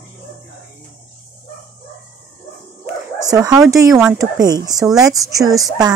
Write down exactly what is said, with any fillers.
So how do you want to pay? So let's choose